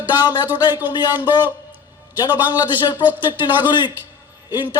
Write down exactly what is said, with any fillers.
দাম এতটাই কমিয়ে আনবো যেন বাংলাদেশের প্রত্যেকটি নাগরিক